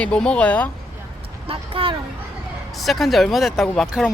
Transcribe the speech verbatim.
뭐 먹어요? 마카롱. 시작한 지 얼마 됐다고 마카롱